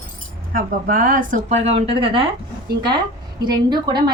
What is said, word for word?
అబ్బబ్బా సూపర్గా ఉంటుంది కదా. ఇంకా ఈ రెండు కూడా